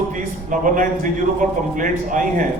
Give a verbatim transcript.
तीस double nine three zero पर complaints आई हैं